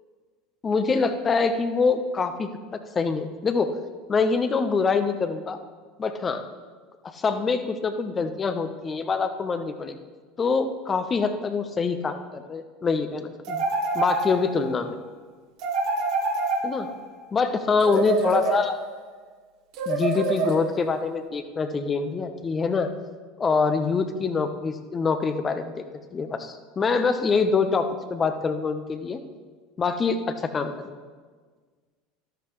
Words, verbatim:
मुझे लगता है कि वो काफ़ी हद तक सही है। देखो, मैं ये नहीं कहूँ बुराई नहीं करूँगा, बट हाँ, सब में कुछ ना कुछ गलतियाँ होती हैं, ये बात आपको माननी पड़ेगी। तो काफ़ी हद तक वो सही काम कर रहे हैं, मैं ये कहना चाहूँगा, बाकियों की तुलना में, है ना? बट हाँ, उन्हें थोड़ा-सा जीडीपी ग्रोथ के बारे में देखना चाहिए इंडिया की, है ना? और यूथ की नौकरी नौकरी के बारे में देखना चाहिए बस। मैं बस यही दो टॉपिक्स पे बात करूँगा उनके लिए, बाकी अच्छा काम करें।